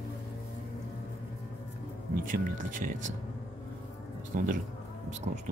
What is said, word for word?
ничем не отличается. Он даже, я бы сказал, что